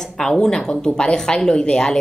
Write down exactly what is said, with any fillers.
a una con tu pareja y lo ideal